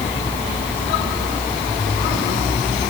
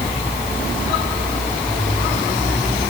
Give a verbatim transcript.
(no speech)